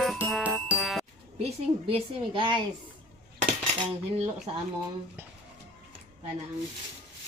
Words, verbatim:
Busy busy mi guys. Kang hinlo sa among kanang